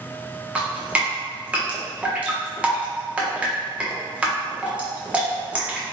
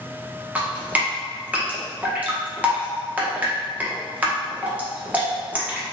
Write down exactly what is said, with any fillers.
(no speech)